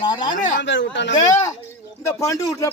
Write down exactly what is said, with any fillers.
இந்த பண்டு வீட்டுல